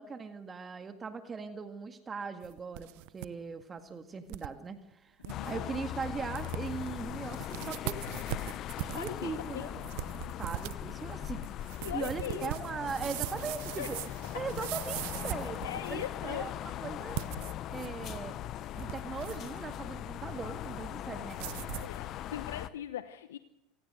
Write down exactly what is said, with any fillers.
querendo dar, eu tava querendo um estágio agora, porque eu faço ciência de dados, né? Aí eu queria estagiar em home office, só que é difícil, né? Tá difícil assim. E olha que é uma. É exatamente, tipo, é exatamente isso aí. É isso, é uma coisa é, de tecnologia na sala de computador, não sei se serve, né, cara? Que precisa. E